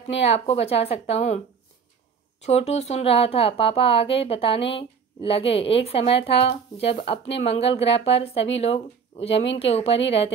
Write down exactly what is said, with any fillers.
अपने आप को बचा सकता हूँ। छोटू सुन रहा था। पापा आगे बताने लगे। एक समय था जब अपने मंगल ग्रह पर सभी लोग जमीन के ऊपर ही रहते